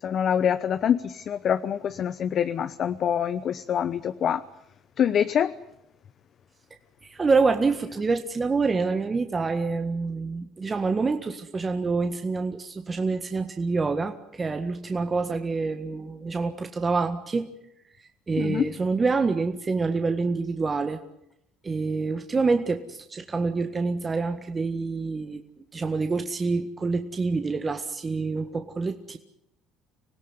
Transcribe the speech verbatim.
sono laureata da tantissimo, però comunque sono sempre rimasta un po' in questo ambito qua. Tu invece? Allora, guarda, io ho fatto diversi lavori nella mia vita e mm, diciamo al momento sto facendo, insegnando, sto facendo l'insegnante di yoga, che è l'ultima cosa che mm, diciamo ho portato avanti e Mhm. sono due anni che insegno a livello individuale e ultimamente sto cercando di organizzare anche dei, diciamo, dei corsi collettivi, delle classi un po' collettive